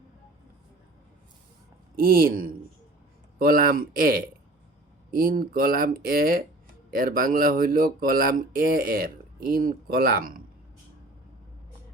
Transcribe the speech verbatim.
In column A, in column এ এর বাংলা হইল column এ এর, ইন কলাম।